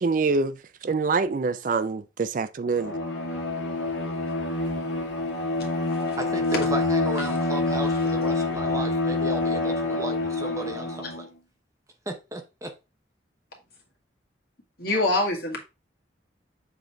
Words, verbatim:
can you enlighten us on this afternoon? I think that if I hang around Clubhouse for the rest of my life, maybe I'll be able to enlighten somebody on something. You always